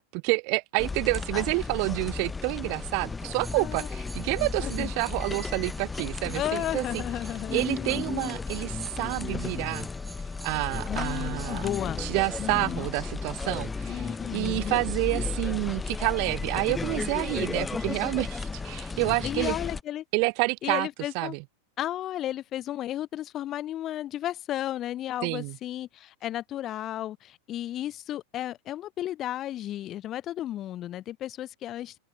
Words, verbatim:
Porque, eh, aí entendeu, assim, mas ele falou de um jeito tão engraçado, que sua culpa, ninguém mandou você deixar a ro a louça ali pra quê, sabe assim? Então assim, ele tem uma ele sabe virar a Boa. a tirar sarro da situação, e fazer assim, ficar leve. Aí eu comecei a rir, né, porque realmente, eu acho que E ele olha que ele ele é e ele caricato, fez um sabe? ah, olha, ele fez um erro transformar em uma diversão, né, em algo Sim. assim, é natural, e isso é é uma habilidade, não é todo mundo, né, tem pessoas que elas